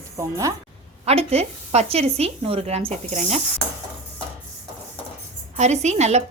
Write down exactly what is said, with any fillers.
சேர்த்துக்கோங்க. அடுத்து பச்சரிசி நூறு கிராம் சேர்த்துக்கிறேங்க. அரிசி நல்லா